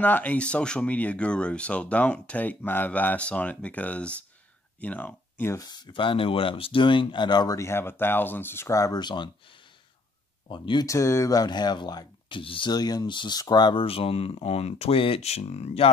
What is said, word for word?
not a social media guru, so don't take my advice on it because, you know, if if I knew what I was doing, I'd already have a thousand subscribers on on YouTube. I would have like gazillion subscribers on on Twitch and yada.